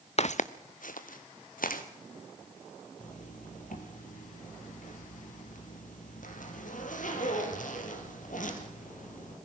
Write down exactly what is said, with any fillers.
(no speech)